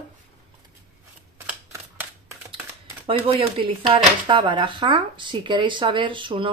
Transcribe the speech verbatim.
Hoy voy a utilizar esta baraja. Si queréis saber su nombre